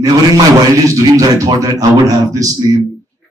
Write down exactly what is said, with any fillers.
Never in my wildest dreams I thought that I would have this name